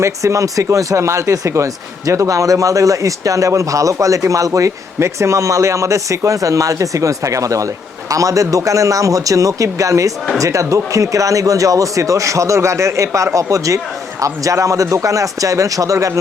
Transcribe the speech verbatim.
Maximum sequence হয় multi sequence, যেহেতু আমাদের মালগুলো স্ট্যান্ড এবং ভালো কোয়ালিটি মাল করি, ম্যাক্সিমাম মালে আমাদের সিকোয়েন্স আর মাল্টি সিকোয়েন্স থাকে আমাদের মালে। আমাদের দোকানের নাম হচ্ছে নকিব গার্মেন্টস, যেটা দক্ষিণ কেরানীগঞ্জে অবস্থিত, সদরঘাটের এপার অপোজিট। যারা আমাদের দোকানে আসতে চাইবেন সদরঘাট